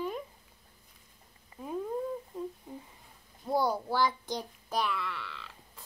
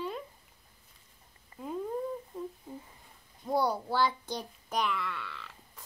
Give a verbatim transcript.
Whoa, look at that.